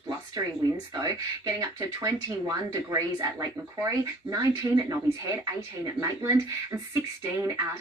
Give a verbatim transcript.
Blustery winds though, getting up to twenty-one degrees at Lake Macquarie, nineteen at Nobby's Head, eighteen at Maitland and sixteen out